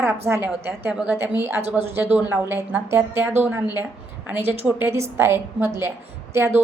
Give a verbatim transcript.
खराब झाल्या होत्या त्या बघा, त्या मी आजूबाजूच्या दोन लावल्या आहेत ना, त्या त्या दोन आणल्या आणि ज्या छोट्या दिसत आहेत मधल्या त्या दोन